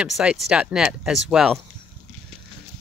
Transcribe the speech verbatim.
campsites dot net as well.